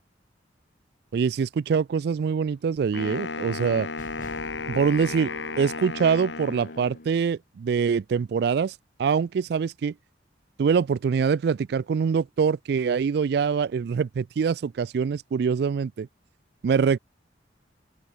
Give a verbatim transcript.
Oye, sí he escuchado cosas muy bonitas de ahí, ¿eh? O sea, por un decir, he escuchado por la parte de temporadas, aunque sabes que tuve la oportunidad de platicar con un doctor que ha ido ya va- en repetidas ocasiones, curiosamente. Me